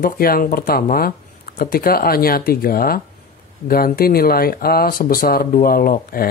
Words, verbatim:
Untuk yang pertama, ketika A-nya tiga, ganti nilai A sebesar dua log X.